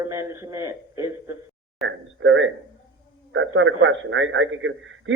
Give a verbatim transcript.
management is the... They're in. That's not a question. I, I can...